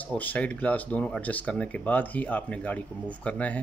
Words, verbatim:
और side glass दोनों adjust करने के बाद ही आपने गाड़ी को मूव करना है।